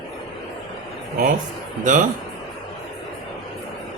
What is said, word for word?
of the